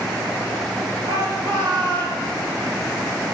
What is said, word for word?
(no speech)